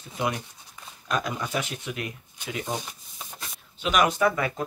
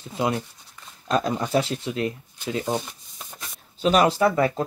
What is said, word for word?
to turn it, um, attach it to the to the up. So now I'll start by cutting